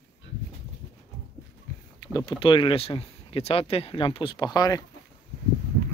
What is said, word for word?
Lăputorile sunt înghețate, le-am pus pahare.